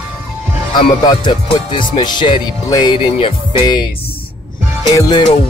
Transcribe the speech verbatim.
I'm about to put this machete blade in your face. A little